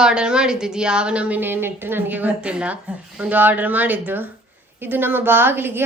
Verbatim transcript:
Order ಮಾಡಿದ್ದು ಯಾವ ನಮೂನೆ ನೆಟ್ಟು ನನಗೆ ಗೊತ್ತಿಲ್ಲ. ಒಂದು ಆರ್ಡರ್ ಮಾಡಿದ್ದು. ಇದು ನಮ್ಮ ಬಾಗಿಲಿಗೆ